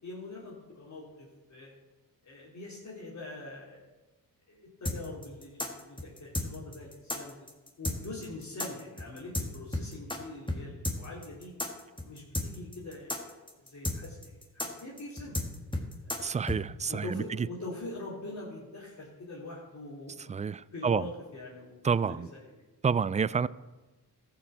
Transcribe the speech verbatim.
هي مجرد بتبقى موقف آآ بيستدعي بقى التجارب ال اللي كانت بتمر بيها الإنسان، وفي جزء من الثانية يعني عملية الprocessing دي اللي هي المعالجة دي مش بتيجي كده زي الحسد هي بتيجي في ثانية. صحيح، صحيح وتوفيق بتيجي وتوفيق ربنا بيتدخّل كده لوحده صحيح، في طبعًا، المواقف يعني وبتيجي في طبعًا، ثانية. طبعًا هي فعلًا